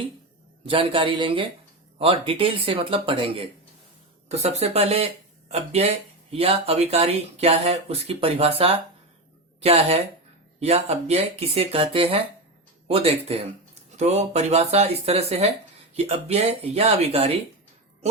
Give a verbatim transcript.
जानकारी लेंगे और डिटेल से मतलब पढ़ेंगे। तो सबसे पहले अव्यय या अविकारी क्या है, उसकी परिभाषा क्या है या अव्यय किसे कहते हैं वो देखते हैं। तो परिभाषा इस तरह से है कि अव्यय या अविकारी